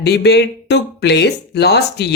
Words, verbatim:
debate took place last year